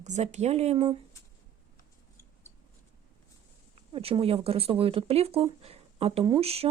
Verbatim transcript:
Зап'ялюємо. Чому я використовую тут плівку? А тому що